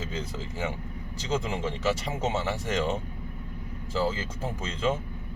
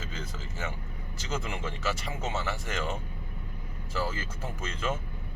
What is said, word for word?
대비해서 그냥 찍어두는 거니까 참고만 하세요. 자, 여기 쿠팡 보이죠?